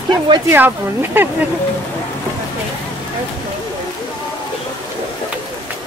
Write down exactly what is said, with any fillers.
Kim what happened?